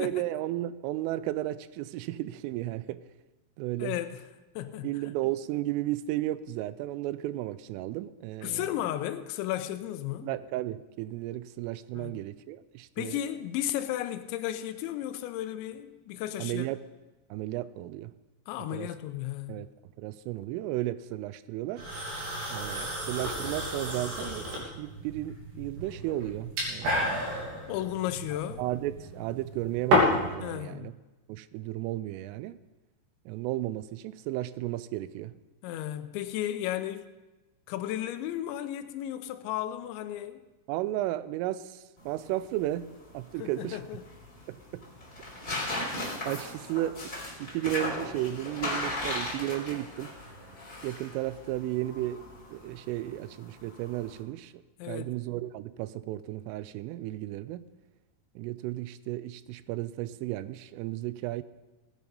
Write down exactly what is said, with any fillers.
öyle on, onlar kadar açıkçası şey değilim yani. Öyle Evet. ille de olsun gibi bir isteğim yoktu zaten. Onları kırmamak için aldım. Kısır Ee, mı abi? Kısırlaştırdınız mı? ta- tabii kedileri kısırlaştırman Ha. gerekiyor. İşte Peki bir seferlik tek aşı yetiyor mu yoksa böyle bir birkaç aşı? ameliyat ameliyatla oluyor. Ha, ameliyat Operasyon. oluyor. Ha. Evet, operasyon oluyor. Öyle kısırlaştırıyorlar. Ee, kısırlaştırmazsan zaten ilk bir yılda şey oluyor. Ee, Olgunlaşıyor. adet adet görmeye başlıyor hayvan Ha. yani. Hoş bir durum olmuyor yani. Yani onun olmaması için kısırlaştırılması gerekiyor. Ha. Peki yani kabul edilebilir maliyet mi yoksa pahalı mı? Hani Valla biraz masraflı be Abdülkadir. Aşçısı iki gün önce şey, bugün yirmi beş var, iki gün önce gittim. Yakın tarafta bir yeni bir e, şey açılmış, veteriner açılmış. evet. Kaydımızı oraya aldık, pasaportunu, her şeyini, bilgilerini. Götürdük işte iç dış parazit aşısı gelmiş. Önümüzdeki ay